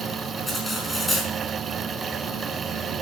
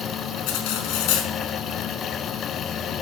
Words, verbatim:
(no speech)